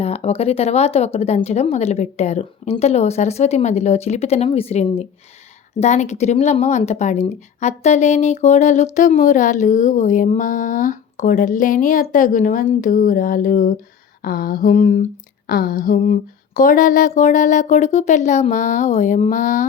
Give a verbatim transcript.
ఒకరి తర్వాత ఒకరు దంచడం మొదలుపెట్టారు. ఇంతలో సరస్వతి మదిలో చిలిపితనం విసిరింది. దానికి తిరుమలమ్మ వంత పాడింది. అత్తలేని కోడలు తమ్మురాలు ఓయమ్మ, కోడల్లేని అత్త గుణవంతురాలు. ఆహుం ఆహుం కోడల కోడల కొడుకు పెళ్ళామా ఓయమ్మ.